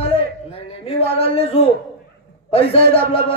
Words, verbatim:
मी वागायला सो पैसा आहेत आपला